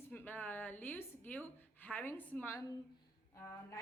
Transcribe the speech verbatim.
uh, leaves give having some uh,